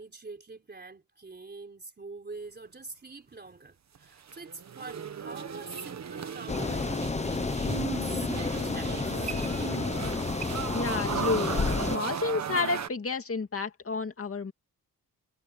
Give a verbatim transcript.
immediately plan games, movies, or just sleep longer. So it's fun how a simple comfort makes huge happiness. Yeah, true. Small things had a biggest impact on our